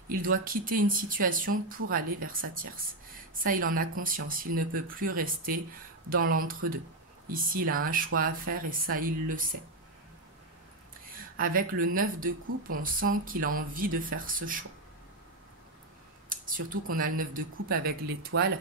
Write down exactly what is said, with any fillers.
Il doit quitter une situation pour aller vers sa tierce. Ça, il en a conscience. Il ne peut plus rester dans l'entre-deux. Ici, il a un choix à faire et ça, il le sait. Avec le neuf de coupe, on sent qu'il a envie de faire ce choix. Surtout qu'on a le neuf de coupe avec l'étoile